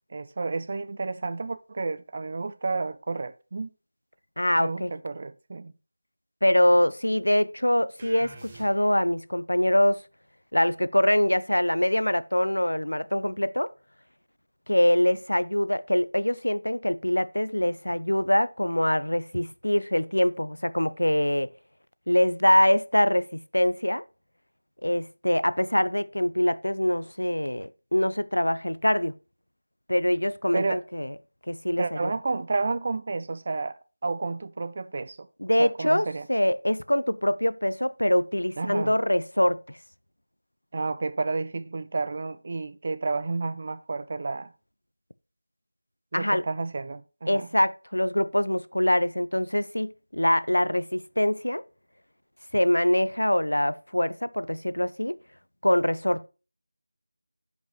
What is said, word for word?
Eso, eso es interesante porque a mí me gusta correr. ¿Mm? Ah, Me gusta okey. correr, sí. Pero sí, de hecho, sí he escuchado a mis compañeros, a los que corren, ya sea la media maratón o el maratón completo, que les ayuda, que el- ellos sienten que el pilates les ayuda como a resistir el tiempo, o sea, como que les da esta resistencia, este, a pesar de que en pilates no se, no se trabaja el cardio, pero ellos Pero comentan que, que sí les trabajas ayuda. con, trabajan con peso, o sea, o con tu propio peso. O De sea, ¿cómo hecho, sería? se, es con tu propio peso, pero utilizando Ajá. resortes. Ah, ok, para dificultarlo y que trabajes más, más fuerte la, lo que Ajá, estás haciendo. Ajá. exacto, los grupos musculares. Entonces sí, la, la resistencia se maneja o la fuerza, por decirlo así, con resorte.